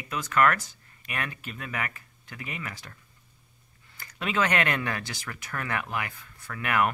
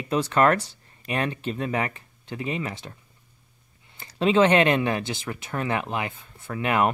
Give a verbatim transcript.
those cards and give them back to the Game Master. Let me go ahead and uh, just return that life for now.